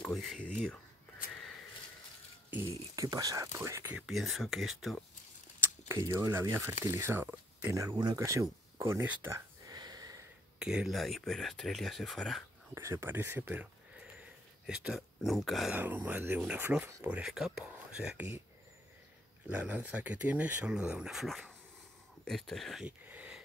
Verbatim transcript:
coincidido. ¿Y qué pasa? Pues que pienso que esto, que yo la había fertilizado en alguna ocasión con esta, que es la Hyperastrelia cephara, aunque se parece, pero esta nunca ha dado más de una flor por escapo. O sea, aquí la lanza que tiene solo da una flor. Esto es así.